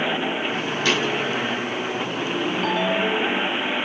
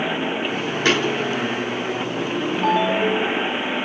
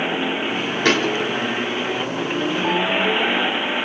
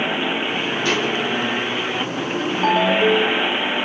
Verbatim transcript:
(no speech)